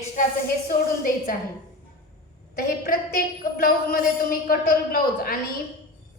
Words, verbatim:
एक्स्ट्राचं हे सोडून द्यायचं आहे. तर हे प्रत्येक ब्लाऊज मध्ये तुम्ही कटर ब्लाऊज आणि